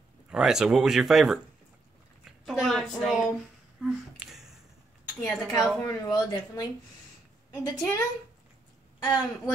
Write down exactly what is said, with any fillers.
All right, so what was your favorite? The roll. Yeah, the, the California roll, definitely. The tuna um, was